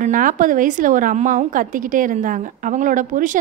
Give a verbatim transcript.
நாற்பது வயசில் ஒரு அம்மாவும் கத்திக்கிட்டே இருந்தாங்க. அவங்களோட புருஷன்